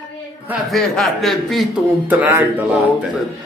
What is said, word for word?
Averá, repito, um trago.